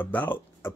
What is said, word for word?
about a